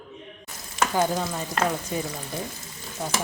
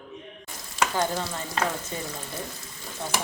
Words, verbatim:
കറി നന്നായിട്ട് തിളച്ച് വരുന്നുണ്ട്.